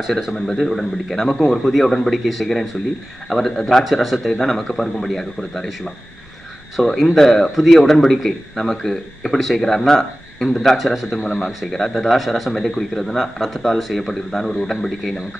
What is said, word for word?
திராட்சரசம் என்பது உடன்படிக்கை. நமக்கும் ஒரு புதிய உடன்படிக்கை செய்கிறேன்னு சொல்லி அவர் திராட்சை ரசத்தை தான் நமக்கு பருகும்படியாக கொடுத்தார் யேசுவா. ஸோ இந்த புதிய உடன்படிக்கை நமக்கு எப்படி செய்கிறார்னா இந்த திராட்சை ரசத்தின் மூலமாக செய்கிறார். இந்த திராட்சை ரசம் எதை குறிக்கிறதுனா ரத்தத்தால் செய்யப்படுகிறதான ஒரு உடன்படிக்கை நமக்கு